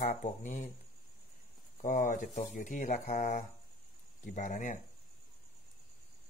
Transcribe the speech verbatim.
คาปกนี้ก็จะตกอยู่ที่ราคากี่บาทนะเนี่ย